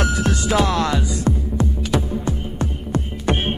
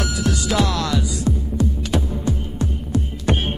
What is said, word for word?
to the stars.